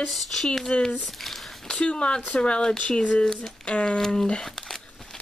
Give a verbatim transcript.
cheeses, two mozzarella cheeses, and